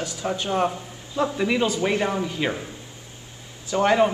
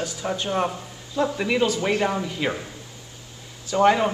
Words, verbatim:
Let's touch off. Look, the needle's way down here. So I don't